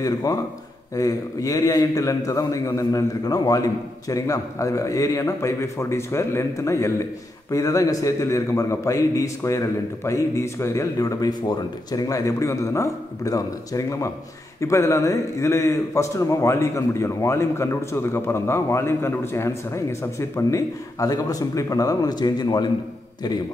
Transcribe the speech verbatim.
இருக்கும் area into லென்த்தை தான் வந்து இங்கே வந்து என்ன எழுதிருக்கணும் வால்யூம் சரிங்களா அது ஏரியானா by by four D square லென்த்னா L இப்போ இதை தான் இங்கே சேர்த்து எழுதியிருக்க பாருங்க by D square L into pi D square L divide by ஃபோர்ன்ட்டு சரிங்களா இது எப்படி வந்ததுன்னா இப்படி தான் வந்தது சரிங்களாம்மா இப்போ இதில் வந்து இதில் ஃபஸ்ட்டு நம்ம வால்யூம் கண்டுபிடிக்கணும் வால்யூம் கண்டுபிடிச்சதுக்கப்புறம் தான் வால்யூம் கண்டுபிடிச்ச ஆன்சரை இங்கே சப்ஸ்டிட் பண்ணி அதுக்கப்புறம் சிம்பிளை பண்ணால் தான் உங்களுக்கு சேஞ்ச் இன் வால்யூம் தெரியும்